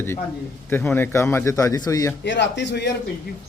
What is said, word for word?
ਜੀ। ਤੇ ਹੁਣ ਇੱਕ ਆ ਮੱਝ ਤਾਜੀ ਸੂਈ ਆ? ਇਹ ਰਾਤੀ ਸੂਈ ਆ ਰੁਪਏ ਜੀ।